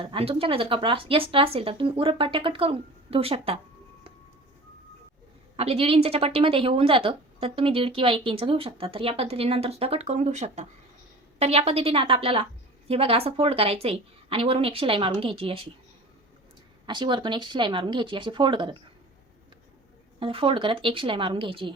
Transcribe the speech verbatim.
आणि तुमच्याकडे जर कपडा एक्स्ट्रा असेल तर तुम्ही उरट पट्ट्या कट करून घेऊ शकता. आपली दीड इंचच्या पट्टीमध्ये हे होऊन जातं, तर तुम्ही दीड किंवा एक इंच घेऊ शकता. तर या पद्धतीने नंतर सुद्धा कट करून घेऊ शकता. तर या पद्धतीने आता आपल्याला हे बघा असं फोल्ड करायचं आहे आणि वरून एक शिलाई मारून घ्यायची, अशी अशी वरतून एक शिलाई मारून घ्यायची, अशी फोल्ड करत फोल्ड करत एक शिलाई मारून घ्यायची.